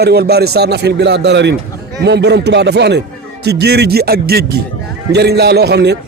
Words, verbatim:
wal baari saar nafin bi laa dararin moom borom Tuubaa dafa wax ne ci jéeri ji ak géej gi njëriñ laa loo xam ne